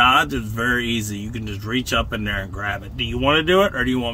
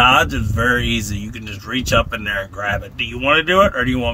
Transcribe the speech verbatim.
Nods is very easy. You can just reach up in there and grab it. Do you want to do it, or do you want